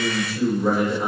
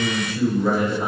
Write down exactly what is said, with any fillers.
to run it